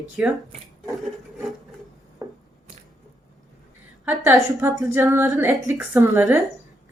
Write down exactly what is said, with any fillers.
gerekiyor. Hatta şu patlıcanların etli kısımları